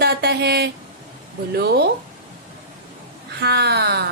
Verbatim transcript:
आता है? बोलो हाँ।